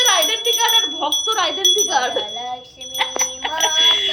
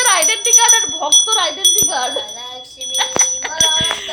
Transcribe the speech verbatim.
Identity card R ভক্তর identity card.